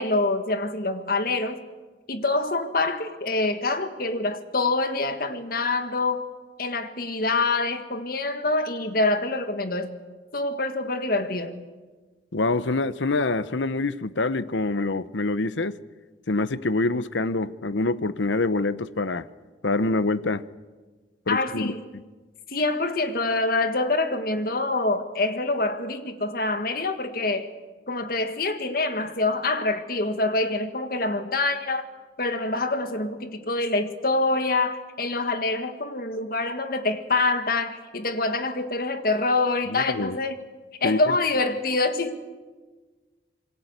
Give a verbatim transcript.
los, se llama así, los aleros, y todos son parques, eh, Carlos, que duras todo el día caminando, en actividades, comiendo, y de verdad te lo recomiendo, es súper, súper divertido. Wow, suena, suena, suena muy disfrutable y como me lo, me lo dices, se me hace que voy a ir buscando alguna oportunidad de boletos para, para darme una vuelta Ay, próximamente. sí, cien por ciento de verdad, yo te recomiendo ese lugar turístico, o sea, Mérida, porque, como te decía, tiene demasiados atractivos, o sea, güey, tienes como que la montaña, pero también vas a conocer un poquitico de la historia, en los aleros es como un lugar en donde te espantan y te cuentan hasta historias de terror y tal, Órale, entonces qué es como bien. divertido, chistoso.